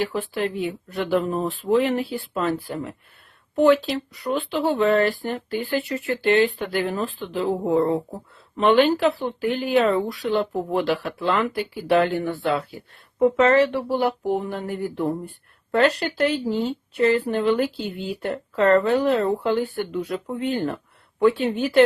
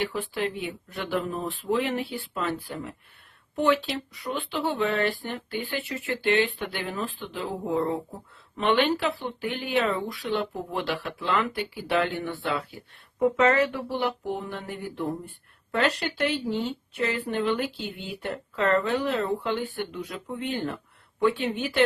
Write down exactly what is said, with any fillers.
островів, вже давно освоєних іспанцями. Потім, шостого вересня тисяча чотириста дев'яносто другого року, маленька флотилія рушила по водах Атлантики далі на захід. Попереду була повна невідомість. Перші три дні через невеликий вітер каравели рухалися дуже повільно. Потім вітер